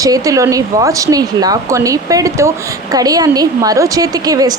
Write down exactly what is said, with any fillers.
చేతిలోని వాచ్ని లాక్కొని పెడుతూ కడియాన్ని మరో చేతికి వేస్తూ